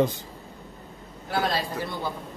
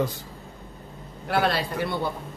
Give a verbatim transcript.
Grábala esta, que es muy guapa.